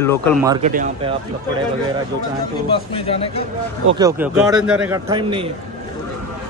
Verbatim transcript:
Local market यहाँ पे आप कपड़े वगैरह जो चाहें तो बस में जाने का ओके ओके ओके गार्डन जाने का टाइम नहीं है।